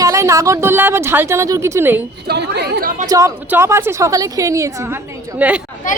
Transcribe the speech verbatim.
মেলায় নাগরদোল্লা বা ঝাল চানাচুর কিছু নেই, চপ চপ আছে সকালে খেয়ে নিয়েছি।